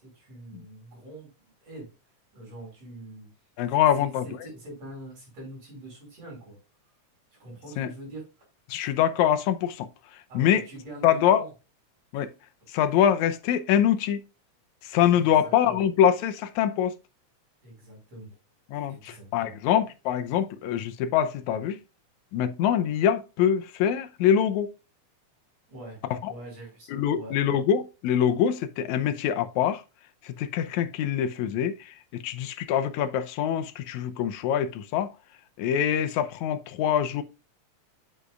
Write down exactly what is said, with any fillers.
c'est une grande aide. Genre, tu, Un grand c'est avantage, c'est- oui. c'est- c'est un, c'est un outil de soutien, quoi. Tu comprends ce que je C'est- veux dire? Je suis d'accord à cent pour cent. Alors que Mais tu gagnes ça en doit, temps. oui, ça doit rester un outil. Ça ne doit pas Exactement. remplacer certains postes. Exactement. Voilà. Par Exactement. exemple, par exemple, euh, je ne sais pas si tu as vu, maintenant l'I A peut faire les logos. Ouais, Avant, ouais, j'ai vu le ça. lo- Ouais, les logos, les logos, c'était un métier à part. C'était quelqu'un qui les faisait. Et tu discutes avec la personne, ce que tu veux comme choix et tout ça. Et ça prend trois jours.